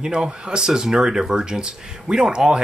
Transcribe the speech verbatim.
You know, us as neurodivergents, we don't all have